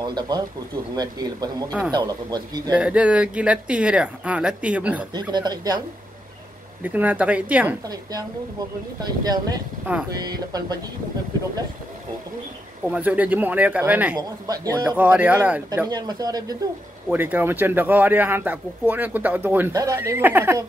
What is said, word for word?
Orang tak apa, kursus mengaji lepas semua kita ha. tahu lah buat sikit kan. Dia, dia lagi latih dia. Ha, latih benda. Ha, latih kena tarik tiang. Dia kena tarik tiang. Ha, tarik tiang tu sebab ni tarik tiang naik ha. sampai lapan pagi sampai pukul dua belas. Oh, maksud dia jemuk dia kat mana? Ha, sebab dia. Oh, dera dia lah. Pertandingan masa ada macam tu. Oh, dia kira macam dera dia hang tak kukuh dia aku tak turun. Tak tak, dia memang masa